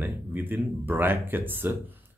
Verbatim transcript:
within brackets